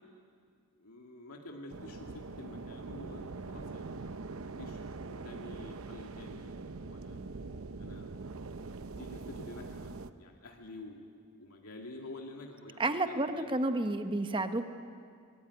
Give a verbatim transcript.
ما كمّلتش وفي كلمة كمان مثلًا ما فيش قدّامي حل تاني وأنا أنا دي كانت اللي ناجحة، يعني أهلي و ومجالي هو اللي نجحوا يعني أهلك برضه كانوا بي بيساعدوك؟